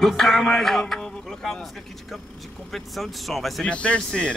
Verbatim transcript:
Do K mais. Vou colocar uma música aqui de, de competição de som. Vai ser minha terceira.